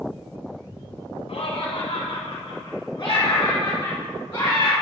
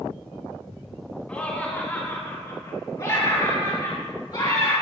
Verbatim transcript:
(no speech)